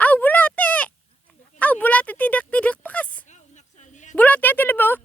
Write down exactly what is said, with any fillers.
Aw, bulate! Aw, bulate, tidak, tidak, pakas. Bulate, ati libaw.